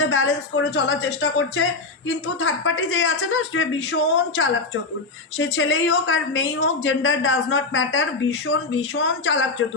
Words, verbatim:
Balance করে চলার চেষ্টা করছে, কিন্তু থার্ড পার্টি যে আছে না সে ভীষণ চালাক চতুর, সে ছেলেই হোক আর মেয়েই হোক, জেন্ডার ডাজ নট ম্যাটার, ভীষণ ভীষণ চালাক চতুর।